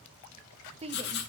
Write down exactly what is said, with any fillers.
Feeding.